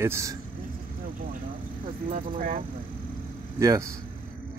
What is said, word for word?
It's... Level it off. Yes.